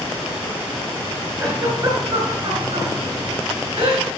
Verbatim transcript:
(no speech)